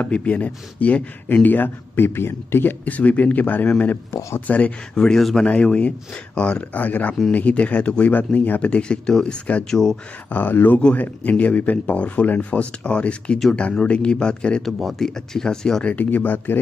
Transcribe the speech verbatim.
VPN है, ये India VPN. ठीक है, इस वीपीएन के बारे में मैंने बहुत सारे वीडियोस बनाए हुए हैं और अगर आपने नहीं देखा है तो कोई बात नहीं, यहाँ पे देख सकते हो इसका जो लोगो है India VPN powerful and first. और इसकी जो डाउनलोडिंग की बात करें तो बहुत ही अच्छी खासी, और रेटिंग की बात करें